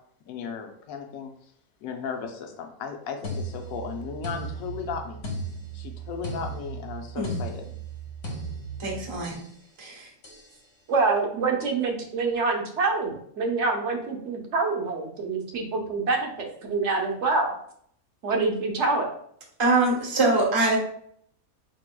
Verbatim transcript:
and you're panicking, your nervous system. I, I think it's so cool. And Mignon totally got me. She totally got me, and I was so excited. Thanks, Elaine. Well, what did Mignon tell you? Mignon, what did you tell her? So these people can benefit from that as well. What did you tell her? Um, so I